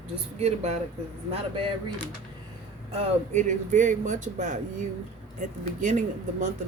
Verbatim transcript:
just forget about it, because it's not a bad reading. Um, it is very much about you at the beginning of the month of